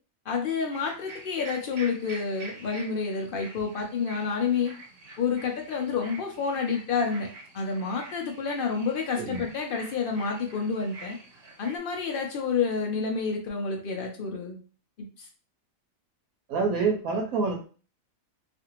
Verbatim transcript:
அது மாற்றத்துக்கு ஏதாச்சும் உங்களுக்கு வழிமுறை எதுவும் இருக்கா? இப்போ பார்த்தீங்கன்னா, நானுமே ஒரு கட்டத்தில வந்து ரொம்ப ஃபோன் அடிக்ட்டா இருந்தேன். அத மாத்துறதுக்குள்ள நான் ரொம்பவே சரிங்க. கஷ்டப்பட்டேன். கடைசியா அத மாத்தி கொண்டு வந்துட்டேன். அந்த மாரி ஏதாச்சும் ஒரு நிலைமை இருக்கிறவங்களுக்கு ஏதாச்சும் ஒரு டிப்ஸ்? அதாவது பழக்கவழ